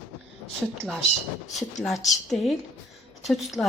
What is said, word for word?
Sütlaç. Sütlaç değil. Sütlaç.